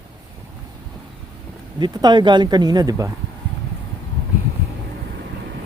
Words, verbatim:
Dito tayo galing kanina, di ba?